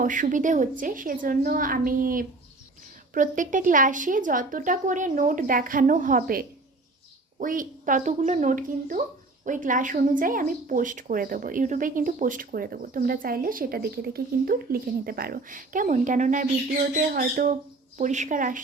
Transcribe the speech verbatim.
অসুবিধে হচ্ছে, সেজন্য আমি প্রত্যেকটা ক্লাসে যতটা করে নোট দেখানো হবে ওই ততগুলো নোট কিন্তু ওই ক্লাস অনুযায়ী আমি পোস্ট করে দেবো, ইউটিউবে কিন্তু পোস্ট করে দেবো। তোমরা চাইলে সেটা দেখে দেখে কিন্তু লিখে নিতে পারো, কেমন? কেননা ভিডিওতে হয়তো পরিষ্কার আস